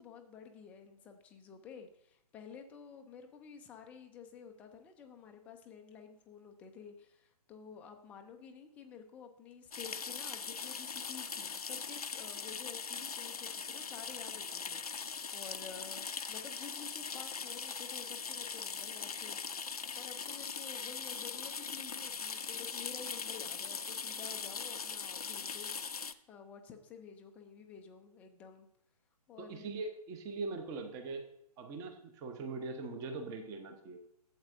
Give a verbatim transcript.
बहुत बढ़ गई है इन सब चीज़ों पे। पहले तो मेरे को भी सारे जैसे होता था ना, जब हमारे पास लैंडलाइन फ़ोन होते थे, तो आप मानोगे नहीं कि मेरे को अपनी स्टेट के ना जितने भी सिटीज़ थी सबके वो जो एस टी डी फ़ोन होते थे ना सारे याद होते थे। और मतलब जिस जिसके पास फ़ोन होते थे सबसे मेरे को नंबर याद थे। पर अब तो मेरे को वही ज़रूरत ही नहीं होती, तो बस मेरा ही नंबर याद है, तो सीधा जाओ अपना भेजो, व्हाट्सएप से भेजो, कहीं भी भेजो एकदम। तो और इसीलिए इसीलिए मेरे को लगता है कि अभी ना सोशल मीडिया से मुझे तो ब्रेक लेना चाहिए।